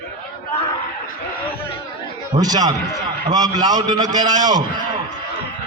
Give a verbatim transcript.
होशियार। अब आप लाउड न करायो।